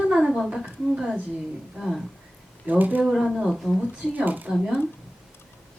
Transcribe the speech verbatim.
생각나는 건 딱 한 가지가 여배우라는 어떤 호칭이 없다면